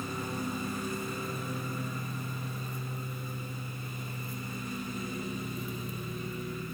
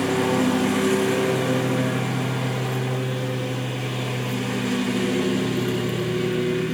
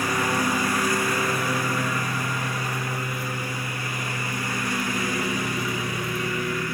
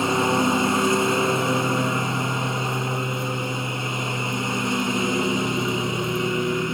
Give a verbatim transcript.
(no speech)